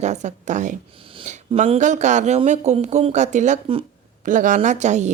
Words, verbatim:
जा सकता है। मंगल कार्यों में कुमकुम का तिलक लगाना चाहिए।